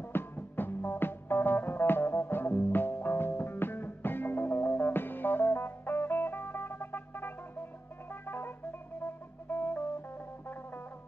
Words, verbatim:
(no speech)